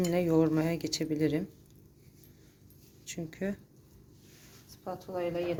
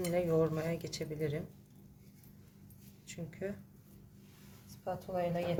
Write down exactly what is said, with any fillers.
Yine yoğurmaya geçebilirim. Çünkü spatula ile